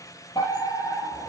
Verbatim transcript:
(no speech)